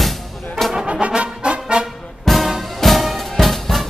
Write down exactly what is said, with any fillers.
(no speech)